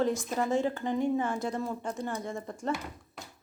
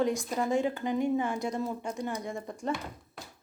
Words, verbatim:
ਇਸ ਤਰ੍ਹਾਂ ਦਾ ਹੀ ਰੱਖਣਾ, ਨਹੀਂ ਨਾ ਜ਼ਿਆਦਾ ਮੋਟਾ ਅਤੇ ਨਾ ਜ਼ਿਆਦਾ ਪਤਲਾ।